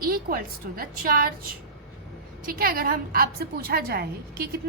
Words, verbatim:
Equals to the charge. ठीक है, अगर हम आपसे पूछा जाए कि कितना